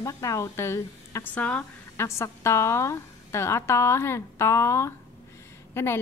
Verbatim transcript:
bắt đầu từ ác số ác sắc to từ o to ha, to. Cái này